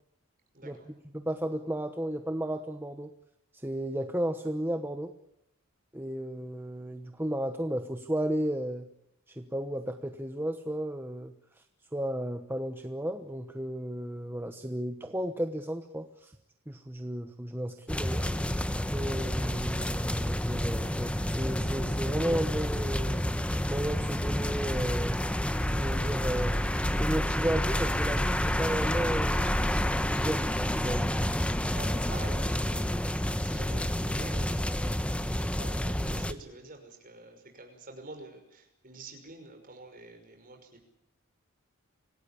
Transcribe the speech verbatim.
Il y a plus- D'accord. Tu peux pas faire d'autres marathons. Il n'y a pas le marathon de Bordeaux. C'est, il y a que un semi à Bordeaux. Et, euh, et du coup, le marathon, il faut soit aller, euh, je sais pas où, à Perpète-les-Oies, soit, euh, soit euh, pas loin de chez moi. Donc euh, voilà, c'est le trois ou quatre décembre, je crois. Il faut que je, faut que je m'inscrive d'ailleurs. Et, euh, et voilà, ouais. C'est c'est- c'est vraiment un bon moyen de se donner, euh, comment dire, euh, se motiver un peu parce que la course, c'est pas vraiment euh, évident, quoi. Voilà. Ouais, je vois ce que tu veux dire parce que c'est quand même, ça demande une, une discipline pendant les, les mois qui,